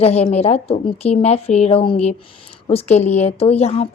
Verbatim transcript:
रहे मेरा तो कि मैं फ्री रहूँगी उसके लिए। तो यहाँ